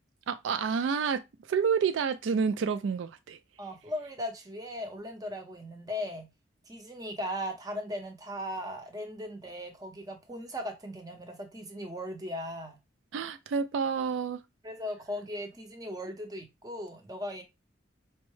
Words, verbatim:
아 아 플로리다주는 들어본 것 같아. 어 플로리다 주에 올랜도라고 있는데 디즈니가 다른 데는 다 랜드인데 거기가 본사 같은 개념이라서 디즈니 월드야. 대박. 그래서 거기에 디즈니 월드도 있고 너가